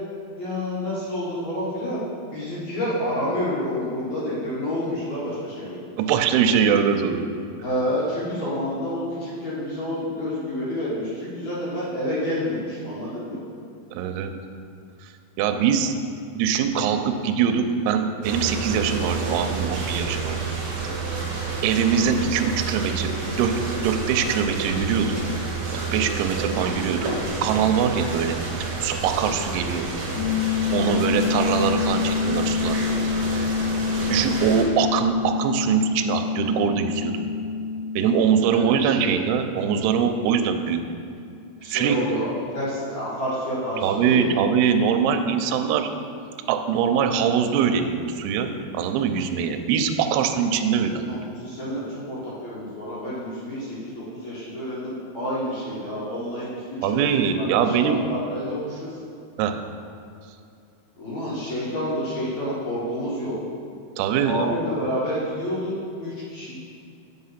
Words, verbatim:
ya nasıl oldu falan filan. Bizimkiler aramıyor bile umurunda değil. Diyor ne olmuş la başka şey mi? Başka bir şey gelmez olur. Ha, çünkü zamanında o küçükken bize o özgüveni vermiş. Çünkü zaten ben eve gelmiyormuşum anladın mı? Evet, evet. Ya biz düşün kalkıp gidiyorduk. Ben benim sekiz yaşım vardı. Abimin on bir yaşı vardı. Evimizden iki üç kilometre, dört beş kilometre yürüyorduk. beş kilometre falan yürüyorduk. Kanal var ya böyle. Su, akarsu geliyor. Ona böyle tarlalara falan çektiler sular. Düşün o akın, akın suyun içine atlıyorduk, orada yüzüyorduk. Benim omuzlarım o yüzden şeydi, omuzlarım o yüzden büyük. Sürekli... Ters, akarsuya karşı. Tabii tabii, normal insanlar normal havuzda öyle suya, anladın mı, yüzmeye. Biz akarsuyun içinde öyle. Seninle çok ortak yönümüz var. Ben yüzmeyi sekiz dokuz yaşında öğrendim. Aynı şey ya, vallahi hiçbir tabii, şey. Tabii ya benim... Heh. Ulan şeytandır, şeytana korkumuz yok. Tabii. Abimle beraber gidiyorduk, üç kişi.